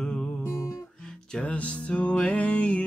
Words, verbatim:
just the way you